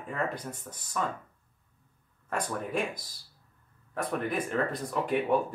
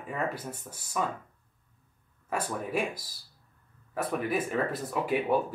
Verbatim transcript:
It represents the sun. That's what it is. That's what it is. It represents, okay, well,